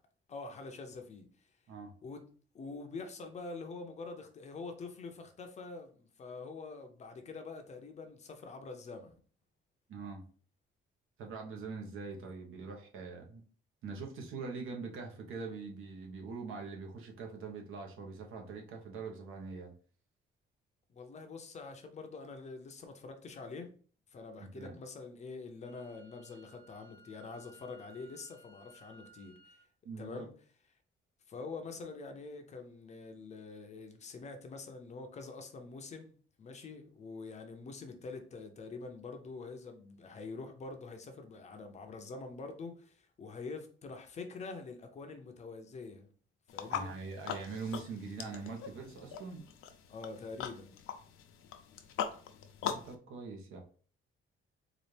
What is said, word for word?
اه حاله شاذه فيه. اه. و- وبيحصل بقى اللي هو مجرد اخت... هو طفل فاختفى، فهو بعد كده بقى تقريبا سافر عبر الزمن. اه. سافر عبر الزمن ازاي طيب؟ بيروح آه، انا شفت صورة ليه جنب كهف كده، بي بي بيقولوا مع اللي بيخش الكهف ده بيطلعش، هو بيسافر عن طريق الكهف ده ولا بيسافر عن ايه؟ والله بص، عشان برضو انا لسه ما اتفرجتش عليه، فانا بحكي لك يعني مثلا ايه اللي انا النبذه اللي خدت عنه كتير، انا عايز اتفرج عليه لسه فما اعرفش عنه كتير. تمام. بالظبط. فهو مثلا يعني ايه كان ال- سمعت مثلا ان هو كذا اصلا موسم ماشي، ويعني الموسم الثالث تقريبا برضو هيذا هيروح برضو هيسافر ب- على عبر الزمن برضو، وهيطرح فكرة للأكوان المتوازية. يعني فاهمني؟ هي- هيعملوا موسم جديد عن المالتي فيرس اصلا؟ اه تقريبا. طب كويس يعني.